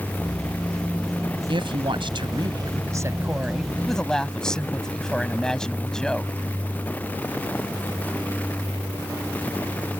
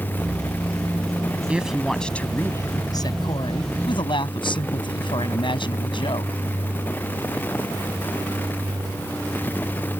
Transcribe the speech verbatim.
If you wanted to read it, said Corey, with a laugh of sympathy for an imaginable joke.